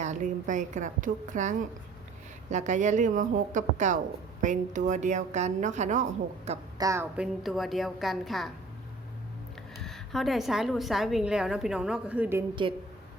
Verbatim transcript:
อย่าลืมไปกลับทุกครั้งแล้วก็อย่าลืมว่าหกกับเก้าเป็นตัวเดียวกันเนาะค่ะเนาะหกกับเก้าเป็นตัวเดียวกันค่ะเขาได้สายลูดสายวิ่งแล้วเนาะพี่น้องเนาะก็คือเด่นเจ็ด